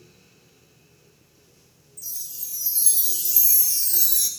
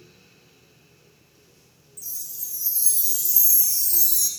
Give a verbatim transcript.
(no speech)